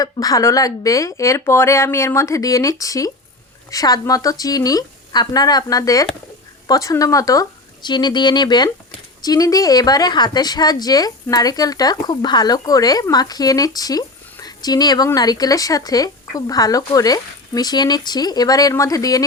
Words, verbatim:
ভালো লাগবে। এরপরে আমি এর মধ্যে দিয়ে নিচ্ছি স্বাদ মতো চিনি। আপনারা আপনাদের পছন্দ মতো চিনি দিয়ে নেবেন। চিনি দিয়ে এবারে হাতের সাহায্যে নারকেলটা খুব ভালো করে মাখিয়ে নিচ্ছি। চিনি এবং নারকেলের সাথে খুব ভালো করে মিশিয়ে নিচ্ছি। এবারে এর মধ্যে দিয়ে